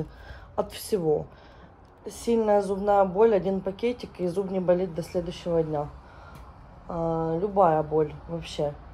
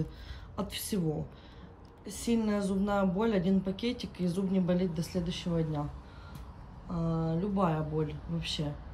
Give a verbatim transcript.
от всего. Сильная зубная боль, один пакетик, и зуб не болит до следующего дня. Любая боль вообще.